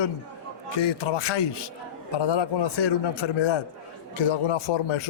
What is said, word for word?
que trabajáis para dar a conocer una enfermedad que de alguna forma es